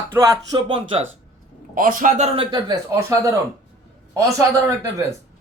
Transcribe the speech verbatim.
মাত্র আটশো পঞ্চাশ। অসাধারণ একটা ড্রেস, অসাধারণ অসাধারণ একটা ড্রেস।